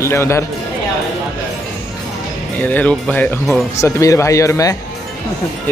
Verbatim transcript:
उधर ये रूप भाई, सतवीर भाई और मैं